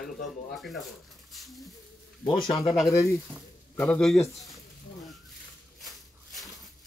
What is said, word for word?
बहुत शानदार लग रहा है जी, कलर दो जी।